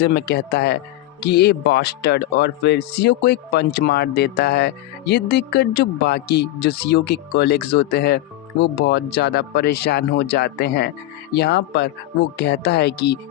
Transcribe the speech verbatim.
में कहता है कि ये बास्टर्ड, और फिर सीओ को एक पंच मार देता है। ये देखकर जो बाकी जो सीओ के कॉलीग्स होते हैं वो बहुत ज़्यादा परेशान हो जाते हैं। यहाँ पर वो कहता है कि